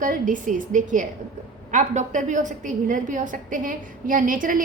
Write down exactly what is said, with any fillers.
कल डिसीज़, देखिए आप डॉक्टर भी हो सकते हैं, हीलर भी हो सकते हैं, या नेचुरली